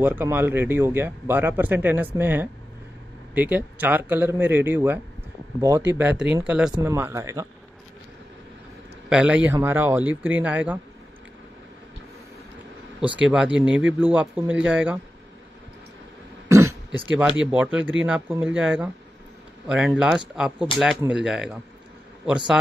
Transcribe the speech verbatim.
Over का माल ready हो गया, बारह परसेंट एन एस में है, ठीक है। चार कलर में रेडी हुआ है, बहुत ही बेहतरीन कलर्स में माल आएगा। पहला ये हमारा ऑलिव ग्रीन आएगा, उसके बाद ये नेवी ब्लू आपको मिल जाएगा, इसके बाद ये बॉटल ग्रीन आपको मिल जाएगा, और एंड लास्ट आपको ब्लैक मिल जाएगा। और साथ